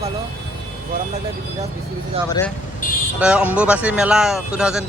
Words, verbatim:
ভালো গরম লাগলে বিন্দাস বেশি বেশি যাব পারে অম্বুবাচী মেলা টু থাউজেন্ড